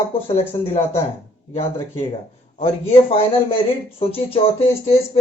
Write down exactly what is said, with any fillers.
आपको सिलेक्शन दिलाता है, याद रखिएगा। और ये फाइनल मेरिट सोचिए चौथे स्टेज पे